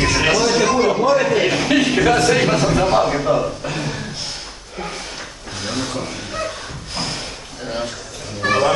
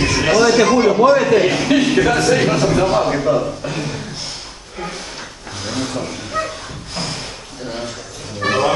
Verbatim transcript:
Muévete, Julio, muévete. ¿Qué haces? No son más que todo.